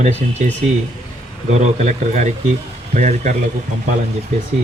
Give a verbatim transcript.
recommendation చేసి గౌరవ collector గారికి పై అధికారులకు పంపాలని చెప్పేసి